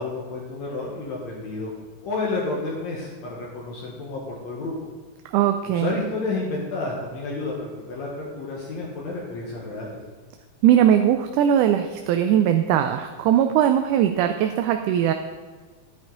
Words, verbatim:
no comete un error y lo aprendido. O el error del mes para reconocer cómo aportó el grupo. Okay. Usar historias inventadas también ayuda a practicar la apertura sin exponer experiencias reales. Mira, me gusta lo de las historias inventadas. ¿Cómo podemos evitar que estas actividades